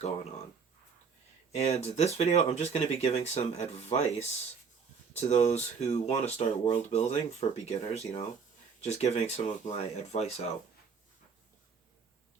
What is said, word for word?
going on. And this video, I'm just going to be giving some advice to those who want to start world building for beginners, you know. Just giving some of my advice out.